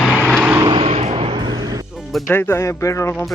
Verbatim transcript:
તો બધાય તો અહીંયા પેટ્રોલ પંપે